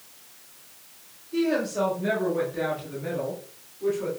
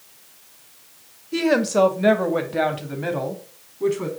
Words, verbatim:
He himself never went down to the middle, which was